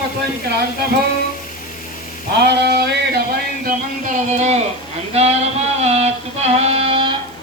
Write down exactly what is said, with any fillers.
సంక్రాంతభో భారాయేడపరింద్రమంతరధరో అందారమావాత్సుతః